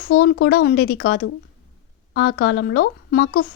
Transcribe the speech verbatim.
Phone కూడా ఉండేది కాదు. ఆ కాలంలో మాకు